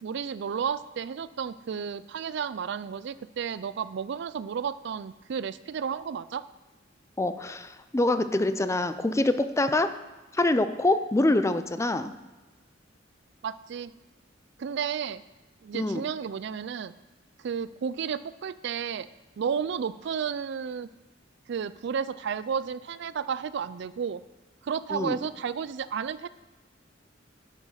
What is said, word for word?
우리 집 놀러 왔을 때 해줬던 그 파게장 말하는 거지? 그때 너가 먹으면서 물어봤던 그 레시피대로 한 거 맞아? 어, 너가 그때 그랬잖아. 고기를 볶다가 파를 넣고 물을 넣으라고 했잖아. 맞지? 근데 이제 응. 중요한 게 뭐냐면은 그 고기를 볶을 때 너무 높은 그 불에서 달궈진 팬에다가 해도 안 되고 그렇다고 응. 해서 달궈지지 않은 팬